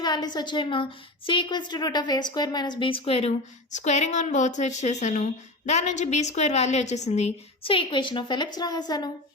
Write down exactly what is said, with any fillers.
Values వచ్చాయేమో C equals to root of A square minus be square squaring on both sides చేశాను, దాని నుంచి be square value వచ్చేసింది. So equation of ellipse రాసేసాను.